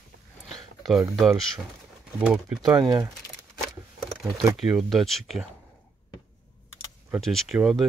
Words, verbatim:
Так, дальше. Блок питания. Вот такие вот датчики протечки воды.